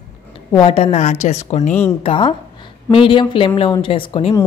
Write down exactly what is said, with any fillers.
వాటర్ని యాడ్ చేసుకొని ఇంకా మీడియం ఫ్లేమ్లో ఉంచేసుకొని